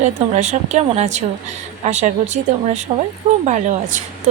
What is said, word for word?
তোমরা সব কেমন আছো? আশা করছি তোমরা সবাই খুব ভালো আছো। তো